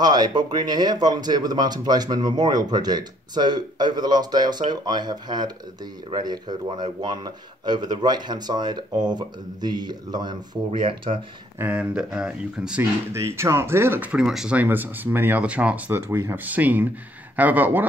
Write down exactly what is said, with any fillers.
Hi, Bob Greenyer here, volunteer with the Martin Fleischmann Memorial Project. So, over the last day or so, I have had the Radio Code one oh one over the right-hand side of the Lion four reactor, and uh, you can see the chart here. Looks pretty much the same as many other charts that we have seen. However, what